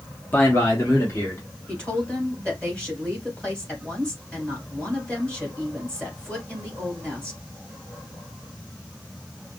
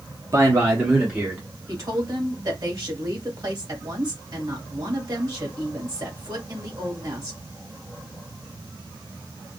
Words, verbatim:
By and by, the moon appeared. He told them that they should leave the place at once, and not one of them should even set foot in the old nest.